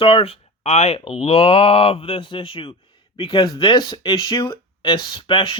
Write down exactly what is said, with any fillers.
Stars, I love this issue because this issue especially